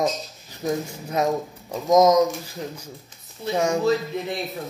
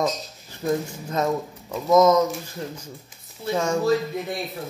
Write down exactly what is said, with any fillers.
It's been about a long since splitting wood today from